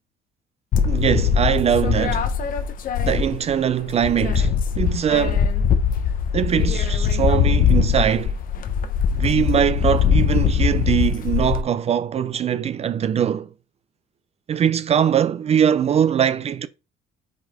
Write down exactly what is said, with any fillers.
Yes, I love So we are that. outside of the The giant internal climate. planets. It's a And If it's here we go. stormy inside, we might not even hear the knock of opportunity at the door. If it's calmer, we are more likely to.